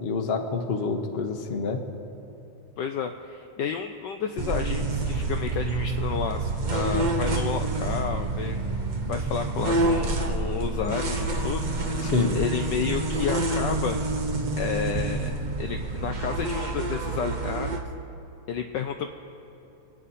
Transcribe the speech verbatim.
e usar contra os outros, coisa assim, né? Pois é. E aí um, um desses agentes que fica meio que administrando lá, uh, vai no local, né, vai falar com, com, com os aliens e tudo, sim, ele meio que acaba, é, ele, na casa de um desses aliens, ele pergunta